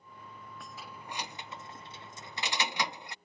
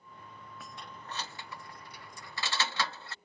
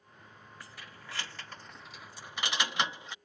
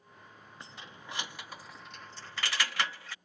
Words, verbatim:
(no speech)